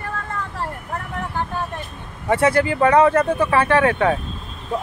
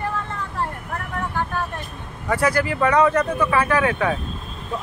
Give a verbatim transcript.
अच्छा, जब ये बड़ा हो जाता है तो कांटा रहता है।